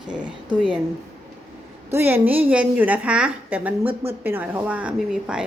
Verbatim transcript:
โอเคตู้เย็นตู้เย็นนี่เย็นอยู่นะคะแต่มันมืดๆไปหน่อยเพราะว่าไม่มีไฟ